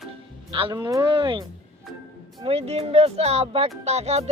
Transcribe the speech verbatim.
আর মুই মুই দিন বেশ আব্বাক টাকা